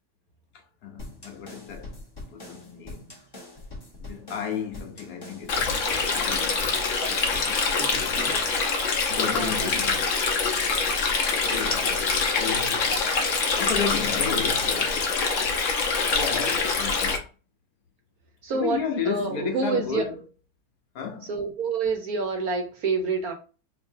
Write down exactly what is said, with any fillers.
Uh, what, what is that person's name? It is I something. I think it's Gautam. I forget his name. I So mean, yeah, what? lyrics Uh, lyrics who are is your good. Huh? so who is your like favorite artist?